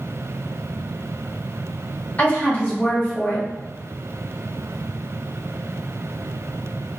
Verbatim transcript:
I've had his word for it.